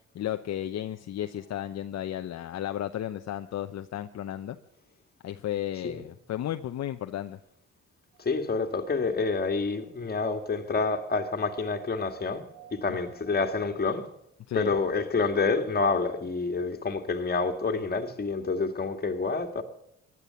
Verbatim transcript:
Y luego que James y Jesse estaban yendo ahí a la, al laboratorio donde estaban todos, los estaban clonando. Ahí fue, sí. fue muy, pues, muy importante. Sí, sobre todo que eh, ahí Meow entra a esa máquina de clonación y también le hacen un clon, sí. pero el clon de él no habla y es como que el Meow original sí, entonces como que what?